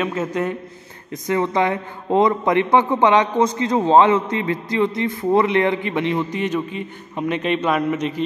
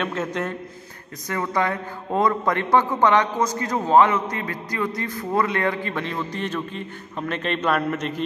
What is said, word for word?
हम कहते हैं, इससे होता है। और परिपक्व परागकोश की जो वॉल होती है, भित्ति होती है, फोर लेयर की बनी होती है, जो कि हमने कई प्लांट में देखी।